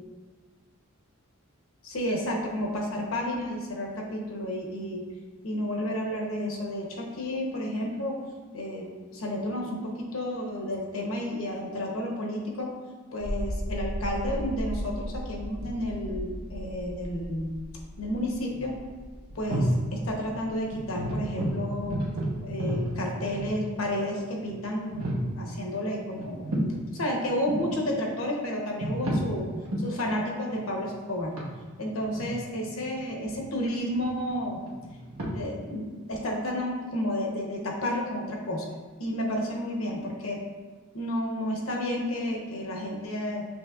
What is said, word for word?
Sí, exacto, como pasar páginas y cerrar capítulo y, y- y no volver a hablar de eso. De hecho, aquí, por ejemplo, eh, saliéndonos un poquito del tema y, y entrando a lo político, pues el alcalde de nosotros aquí en, en el, eh, en el, en el municipio, pues está tratando de quitar, por ejemplo, eh, carteles, paredes que pintan, haciéndole como, tú sabes, que hubo muchos detractores, pero también hubo su- sus fanáticos de Pablo Escobar. Entonces, ese, ese turismo eh, está tratando como de, de- de taparlo con otra cosa. Y me parece muy bien porque no, no está bien que, que la gente